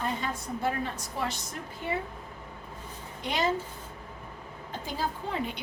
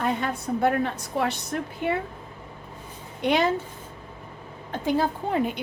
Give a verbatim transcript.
I have some butternut squash soup here and a thing of corn.